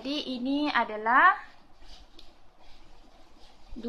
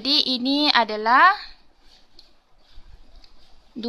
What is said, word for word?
Jadi ini adalah